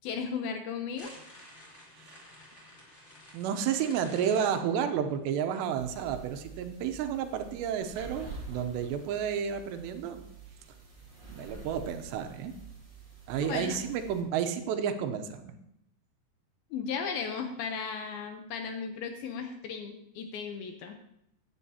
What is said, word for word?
¿Quieres jugar conmigo? No sé si me atreva a jugarlo porque ya vas avanzada, pero si te empiezas una partida de cero donde yo pueda ir aprendiendo, me lo puedo pensar, ¿eh? Ahí, bueno. ahí, sí, me, ahí sí podrías convencerme. Ya veremos para, para mi próximo stream y te invito.